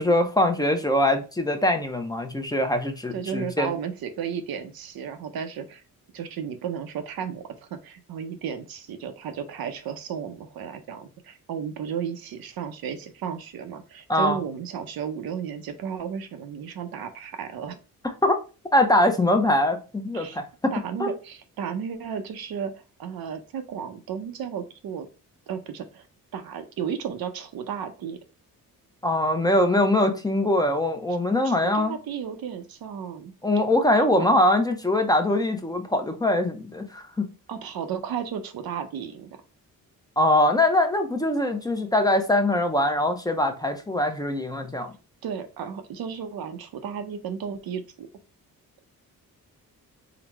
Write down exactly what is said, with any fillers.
说放学的时候还记得带你们吗？就是还是只对，就只先是把我们几个一点齐，然后但是就是你不能说太磨蹭，然后一点齐就他就开车送我们回来这样子，然后我们不就一起上学一起放学嘛，结果啊我们小学五六年级不知道为什么迷上打牌了。啊打什么牌？扑克牌？打那打那个就是呃，在广东叫做呃不是打有一种叫锄大地，哦，没有没有没有听过哎，我我们那好锄大像地有点像我我感觉我们好像就只会打斗地主，跑得快什么的。哦跑得快就锄大地应该。哦，那那那不就是就是大概三个人玩，然后谁把牌出完谁就赢了这样？对，然后就是玩锄大地跟斗地主。